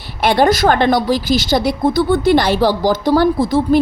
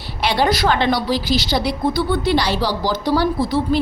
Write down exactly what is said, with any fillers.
এগারোশো আটানব্বই খ্রিস্টাব্দে কুতুবউদ্দিন আইবক বর্তমান কুতুব